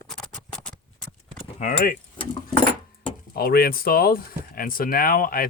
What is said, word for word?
All right, all reinstalled. And so now I